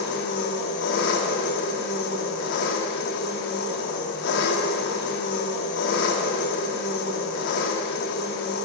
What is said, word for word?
(no speech)